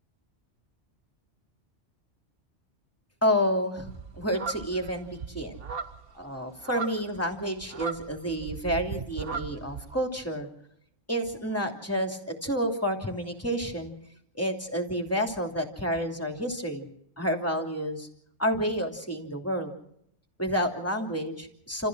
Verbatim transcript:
Oh, where to even begin? Uh, for me, language is the very D N A of culture. It's not just a tool for communication, it's the vessel that carries our history, our values, our way of seeing the world. Without language, so